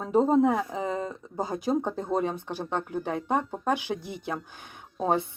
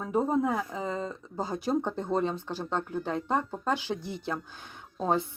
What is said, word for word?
рекомендоване багатьом категоріям, скажімо так, людей. Так, по-перше, дітям. Ось,